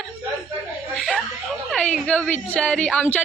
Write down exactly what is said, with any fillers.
आई ग बिचारी. आमच्या